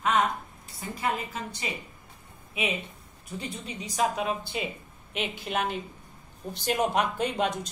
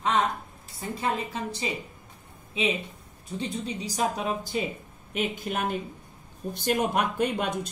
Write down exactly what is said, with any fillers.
આ સંખ્યા લેખન છે એ જુદી જુદી દિશા તરફ છે. એ ખીલાની ઉપસેલો ભાગ કઈ બાજુ